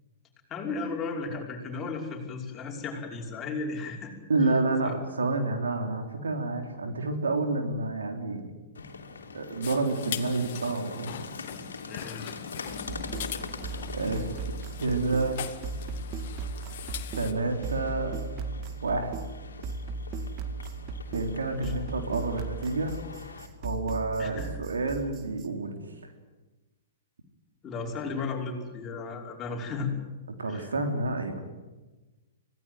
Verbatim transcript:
انا أنا بجاوب لك على فكره دوله في, في, في اسيا الحديثه هي دي. لا لا لا، صح. بس ثواني، انا على فكرة انا عارف، انت شفت اول لما يعني ضربت في دماغي جبتها والله. ماشي. آه، كده ثلاثة واحد. هي كانت الحتة الأقرب ليا. هو السؤال بيقول، لو سهل ما انا غلطت فيها انا. طب استنى، أيوه